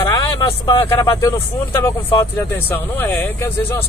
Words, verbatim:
Ah, mas o cara bateu no fundo e tava com falta de atenção. Não é, é que às vezes é uma